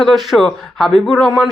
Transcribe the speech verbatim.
সদস্য হাবিবুর রহমান